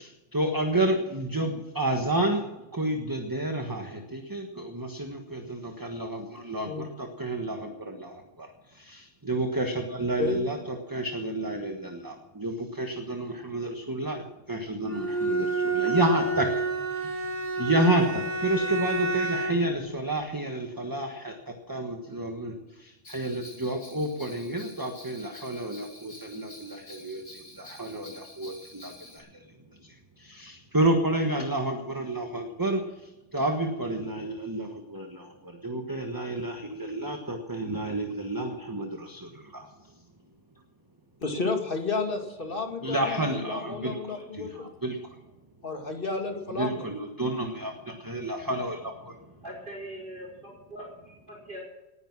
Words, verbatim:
तो अगर जो आज़ान कोई दे रहा है, ठीक है, मस्जिद में कोई तो क्या अल्लाह अकबर अल्लाह अकबर, तब कहें अल्लाह अकबर अल्लाह अकबर। जब वो कहे अशहदु अल्ला इलाहा इल्लल्लाह तब कहें अशहदु अल्ला इलाहा इल्लल्लाह। जब वो कहे अशहदु अन्ना मुहम्मद रसूलुल्लाह कहें अशहदु अन्ना मुहम्मद रसूलुल्लाह। यहाँ तक यहाँ तक फिर उसके बाद वो कहेगा हय्या अलस्सलाह हय्या अलफलाह मतलब हय्या अलस, जो आप वो पढ़ेंगे ना तो आप कहें ला हौला वला कुव्वता इल्ला बिल्लाहिल अलिय्यिल अज़ीम, ला हौला वला कुव्वता इल्ला बिल्लाहिल अलिय्यिल अज़ीम। फिर वो पढ़ेगा अल्लाहु अकबर अल्लाहु अकबर, तो आप भी पढ़े अल्लाहु अकबर अल्लाहु अकबर। जब वो कहे ला इलाहा इल्लल्लाह तो आप कहें ला इलाहा इल्लल्लाह मुहम्मद रसूलुल्लाह। तो सिर्फ हय्या अलस्सलाह में बिल्कुल बिल्कुल और हय्या अलल फलाह बिल्कुल दोनों में आपने कहे ला हौला वला कुव्वता।